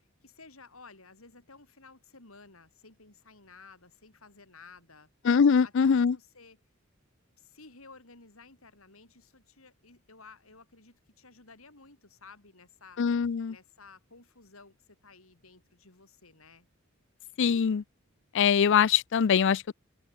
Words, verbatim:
Que seja, olha, às vezes até um final de semana, sem pensar em nada, sem fazer nada, Uhum, até para uhum. você se reorganizar internamente, isso te e eu a eu acredito que te ajudaria muito, sabe, nessa Hum. nessa confusão que você tá aí dentro de você, né. Sim. É, eu acho também, eu acho que eu